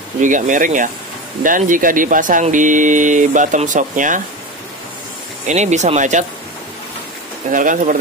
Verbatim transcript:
juga miring ya. Dan jika dipasang di bottom shocknya, ini bisa macet, misalkan seperti